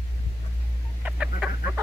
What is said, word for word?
(no speech)